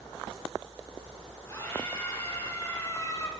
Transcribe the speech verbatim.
(no speech)